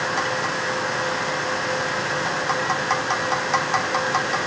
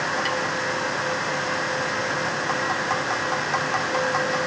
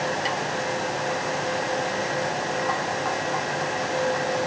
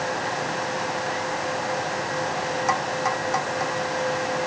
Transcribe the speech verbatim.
(no speech)